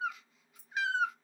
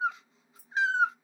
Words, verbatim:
(no speech)